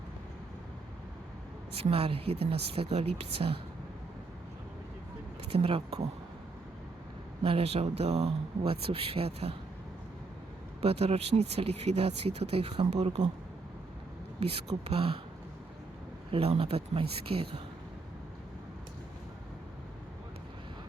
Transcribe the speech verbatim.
Zmarł jedenastego lipca w tym roku. Należał do władców świata. Była to rocznica likwidacji tutaj w Hamburgu biskupa Leona Bettmańskiego.